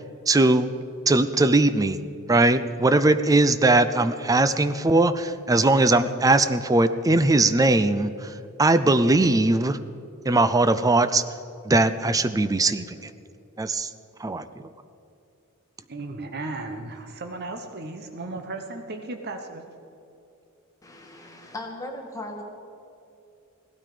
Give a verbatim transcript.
to to to lead me, right? Whatever it is that I'm asking for, as long as I'm asking for it in his name, I believe in my heart of hearts that I should be receiving it. That's how I feel about it. Amen. Someone else, please. One more person. Thank you, Pastor. Um, Reverend Carla.